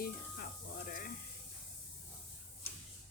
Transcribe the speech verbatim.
Hot water.